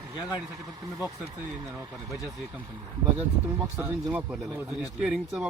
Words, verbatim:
या गाडीसाठी फक्त मी बॉक्सरचं इंजिन वापरलं, बजाज कंपनी. बजाजचं तुम्ही बॉक्सरचं इंजिन वापरलेलं आहे. स्टिअरिंगचं